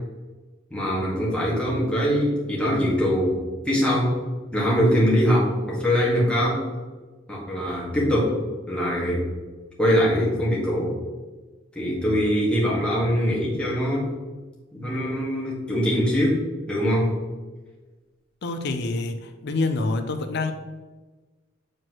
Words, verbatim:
mà mình cũng phải có một cái gì đó dự trù phía sau, là không được thì mình đi học hoặc là lên học cao, hoặc là tiếp tục là quay lại cái công việc cũ. Thì tôi hy vọng là ông nghĩ cho nó nó, nó, nó, nó chuẩn chỉ một xíu, được không? Tôi thì đương nhiên rồi, tôi vẫn đang